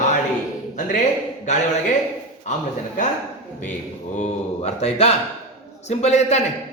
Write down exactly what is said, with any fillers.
ಗಾಳಿ ಅಂದ್ರೆ ಗಾಳಿ ಒಳಗೆ ಆಮ್ಲಜನಕ ಬೇಕು. ಅರ್ಥ ಆಯ್ತಾ? ಸಿಂಪಲ್ ಇದೆ ತಾನೆ?